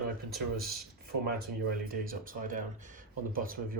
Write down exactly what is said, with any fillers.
Open to us formatting your L E Ds upside down on the bottom of your